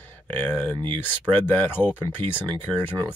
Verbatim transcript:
and you spread that hope and peace and encouragement with